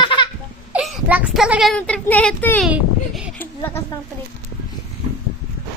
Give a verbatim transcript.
Lakas talaga ng trip na ito eh. Lakas ng trip.